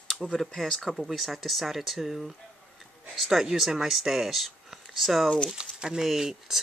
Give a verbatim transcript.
over the past couple weeks, I decided to start using my stash. So I made